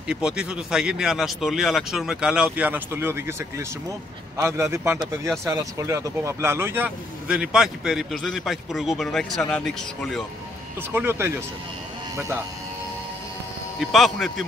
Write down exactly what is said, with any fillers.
Υποτίθεται ότι θα γίνει αναστολή, αλλά ξέρουμε καλά ότι η αναστολή οδηγεί σε κλείσιμο. Αν δηλαδή πάνε τα παιδιά σε άλλα σχολεία, να το πω με απλά λόγια, δεν υπάρχει περίπτωση, δεν υπάρχει προηγούμενο να έχει ξανά ανοίξει το σχολείο. Το σχολείο τέλειωσε μετά. Υπάρχουν